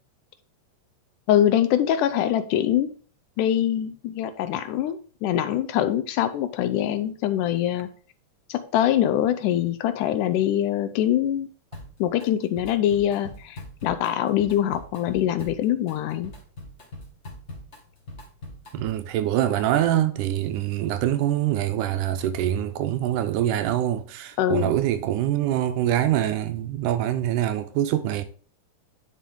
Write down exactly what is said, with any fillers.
Ừ, đang tính chắc có thể là chuyển đi Đà Nẵng, Đà Nẵng thử sống một thời gian xong rồi ờ, sắp tới nữa thì có thể là đi ờ, kiếm một cái chương trình nào đó đi ờ, đào tạo, đi du học hoặc là đi làm việc ở nước ngoài. Ừ, thì bữa là bà nói á, thì đặc tính của nghề của bà là sự kiện cũng không làm được lâu dài đâu. Phụ Ừ. nữ thì cũng ờ, con gái mà đâu phải thể nào mà cứ suốt ngày